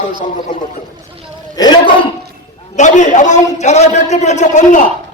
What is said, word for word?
সংরক্ষণ করতে হবে। এরকম দাবি এবং যারা ব্যক্তি পেয়েছে বন্যা